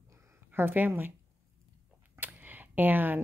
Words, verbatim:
her family. And